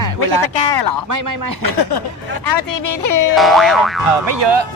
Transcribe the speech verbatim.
ไม่คิดจะแก้เหรอไม่ไม่ไม่ แอล จี บี ที เออไม่เยอะ